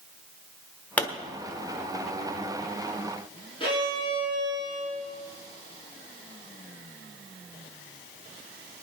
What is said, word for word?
(no speech)